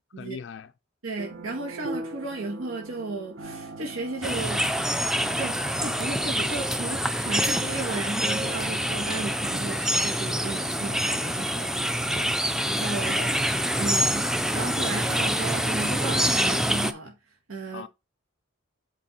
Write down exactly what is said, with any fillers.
很厉害。对，然后上了初中以后就就学习就就就不是自己就从从事工作的人就到上班以前就就已经有兴趣了，然后嗯，然后后来上了高中，呃。